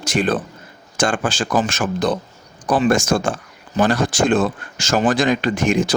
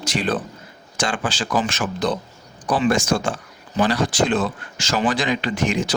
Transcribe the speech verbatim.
ছিল, চারপাশে কম শব্দ, কম ব্যস্ততা, মনে হচ্ছিল সময় যেন একটু ধীরে চলছে।